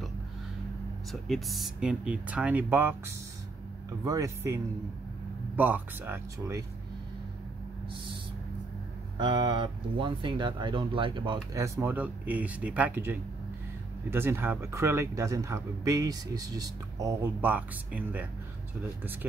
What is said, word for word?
So it's in a tiny box, a very thin box actually. Uh, the one thing that I don't like about S model is the packaging. It doesn't have acrylic, doesn't have a base, it's just all box in there. So the, the scale